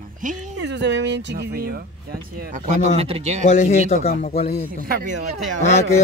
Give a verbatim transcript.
Eso se ve bien chiquitín. ¿Cuál es esto, cama? ¿Cuál es esto? Ah, que